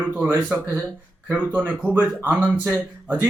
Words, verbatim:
ખેડૂતો લઈ શકે છે। ખેડૂતોને ખૂબ જ આનંદ છે। હજી